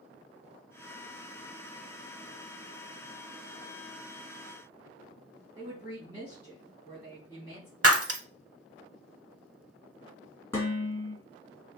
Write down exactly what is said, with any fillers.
They would breed mischief, where they emancipate.